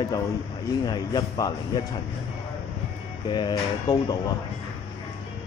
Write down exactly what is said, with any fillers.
就已經係一百零一層嘅高度啊！